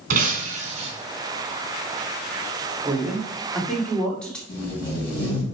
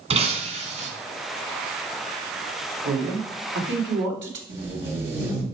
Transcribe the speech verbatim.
William, I think you ought to...